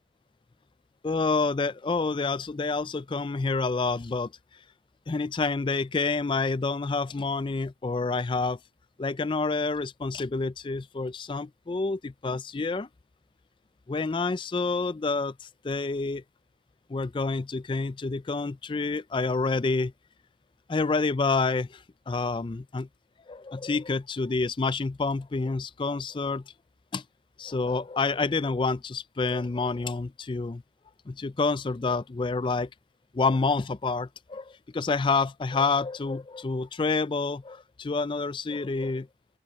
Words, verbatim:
Oh, that oh, they also they also come here a lot, but anytime they came, I don't have money or I have like another responsibilities. For example, the past year when I saw that they were going to come to the country, I already I already buy um, an, a ticket to the Smashing Pumpkins concert. So I, I didn't want to spend money on two on two concerts that were like one month apart because I have I had to to travel to another city